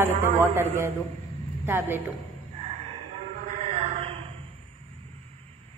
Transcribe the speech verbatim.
ಆಗುತ್ತೆ ವಾಟರ್ಗೆ ಅದು ಟ್ಯಾಬ್ಲೆಟು.